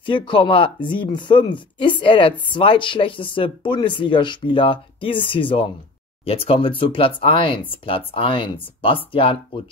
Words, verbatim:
vier Komma fünfundsiebzig ist er der zweitschlechteste Bundesligaspieler diese Saison. Jetzt kommen wir zu Platz eins. Platz eins. Bastian